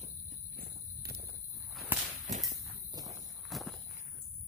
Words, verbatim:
(no speech)